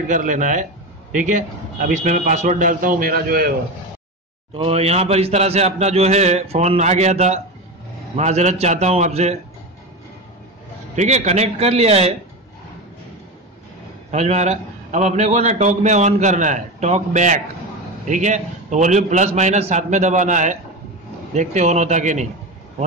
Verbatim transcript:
कर लेना है, ठीक है। अब इसमें मैं पासवर्ड डालता हूँ मेरा जो है वो। तो यहाँ पर इस तरह से अपना जो है फ़ोन आ गया था, माजरत चाहता हूँ आपसे, ठीक है। कनेक्ट कर लिया है, समझ में आ रहा है। अब अपने को ना टॉक में ऑन करना है, टॉक बैक, ठीक है। तो वॉल्यूम प्लस माइनस साथ में दबाना है, देखते ऑन होता कि नहीं।